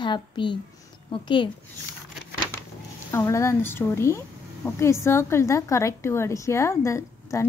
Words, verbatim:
happy. Okay, avladha the story. Okay, circle the correct word here. The